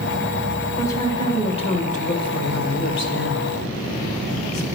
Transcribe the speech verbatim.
But I'm having a time to look for another nurse now.